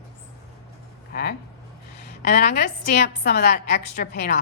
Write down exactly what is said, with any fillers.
Okay. And then I'm gonna stamp some of that extra paint off.